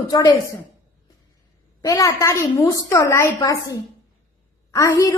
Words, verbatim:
ચડે છે. પેલા તારી મૂછ તો લાઈ પાછી. આહીરો